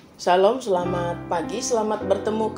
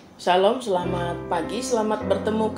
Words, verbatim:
Shalom, selamat pagi, selamat bertemu